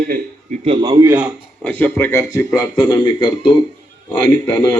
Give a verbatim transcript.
तिथं लावूया अशा प्रकारची प्रार्थना मी करतो आणि त्यांना